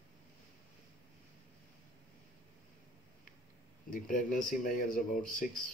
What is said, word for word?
The pregnancy measures about six